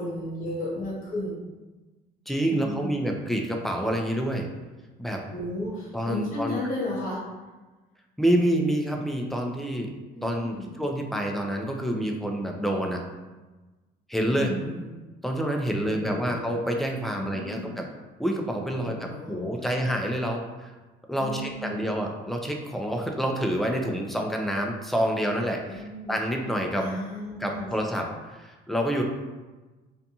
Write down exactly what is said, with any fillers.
คนเยอะมากขึ้น จริง แล้วเขามีแบบกรีดกระเป๋า อะไรงี้ด้วย แบบโอ้โฮ ตอน ตอน ถึงขั้นนั้นเลยเหรอคะ? มี มี มีครับ มีตอนที่ อืตอนม ช่วงที่ไปตอนนั้น ก็คือมีคนแบบโดนอะ เห็นเลย อืม ตอนช่วงนั้นเห็นเลย แบบว่าเขาไปแจ้งความ อะไรอย่างเงี้ย ก็แบบ อุ๊ย กระเป๋าเป็นรอยแบบ โอ้โฮ ใจหายเลยเรา เรอาืเช็กอย่างเดียวอะ เราเช็กของเรา เราถือไว้ในถุงซองกันน้ำซองเดียวนั่นแหละ อืม ตังค์นิดหน่อยกับ อา กับโทรศัพท์ เราก็หยุด